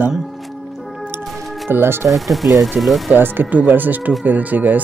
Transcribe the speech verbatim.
তো লাস্ট আরেকটা প্লেয়ার ছিল, তো আজকে টু ভার্সেস টু খেলছি গাইস।